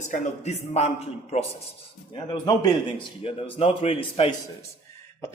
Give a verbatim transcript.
this kind of dismantling processes. Yeah? There was no buildings here, there was not really spaces.